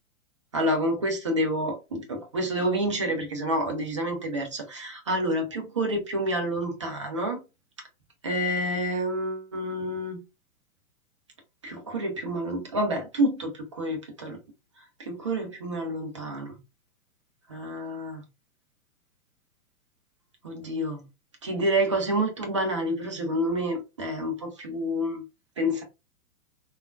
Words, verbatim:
Allora, con questo devo, con questo devo vincere perché sennò ho decisamente perso. Allora, più corri più mi allontano. Ehm, più corri più mi allontano. Vabbè, tutto più corri più, t'allo- più corri più mi allontano. Ah, oddio, ti direi cose molto banali, però secondo me è un po' più pensate.